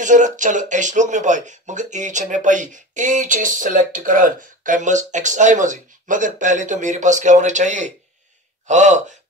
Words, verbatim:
जरूरत चलो एच लोग में पाई मगर ए छ में पाई ए छ सेलेक्ट करान कम एक्स आई मजी मगर पहले तो मेरे पास क्या होना चाहिए हाँ